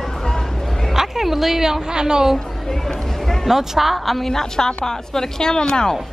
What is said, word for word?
I can't believe they don't have no, no tri, I mean not tripods, but a camera mount.